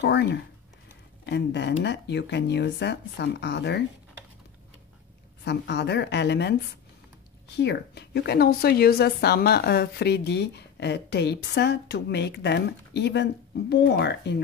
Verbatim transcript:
corner. And then you can use uh, some other some other elements here. You can also use uh, some uh, three D uh, tapes uh, to make them even more in